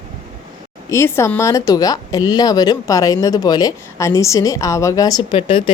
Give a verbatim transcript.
ഈ സമ്മാനത്തുക എല്ലാവരും പറയുന്നത് പോലെ അനീഷിന് അവകാശപ്പെട്ടത്